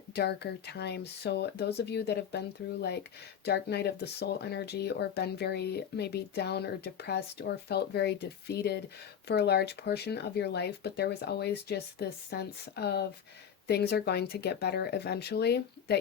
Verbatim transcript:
darker times. So those of you that have been through like dark night of the soul energy, or been very maybe down or depressed, or felt very defeated for a large portion of your life, but there was always just this sense of things are going to get better eventually, that